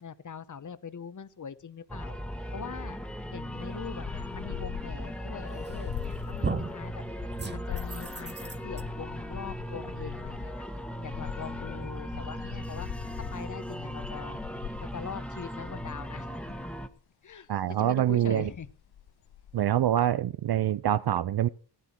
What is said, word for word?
เออไปดาวเสาร์แรกไปดูมันสวยจริงหรือเปล่าเพราะว่าเห็นในรูปแบบมันมีวงแหวนด้วยมันมีคล้ายๆแบบมันจะมีคล้ายๆเปลือกวงรอบวงเองอยากลองดูแต่ว่าแต่ว่าถ้าไปได้จริงมันจะมันจะรอดชีวิตนั้นบนดาวนะใช่เพราะว่ามันมีเหมือนเขาบอกว่าในดาวเสาร์มันจะ